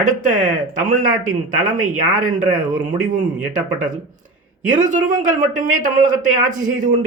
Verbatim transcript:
அடுத்த தமிழ்நாட்டின் தலைமை யார் என்ற ஒரு முடிவும் எட்டப்பட்டது. இரு துருவங்கள் மட்டுமே தமிழகத்தை ஆட்சி செய்து கொண்டு